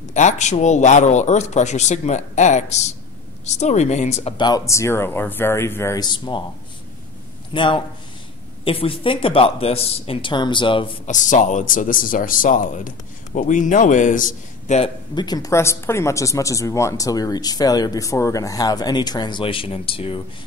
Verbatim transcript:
actual lateral Earth pressure, sigma x, still remains about zero, or very, very small. Now, if we think about this in terms of a solid, so this is our solid, what we know is that we compress pretty much as much as we want until we reach failure before we're going to have any translation into